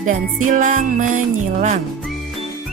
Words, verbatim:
dan silang menyilang.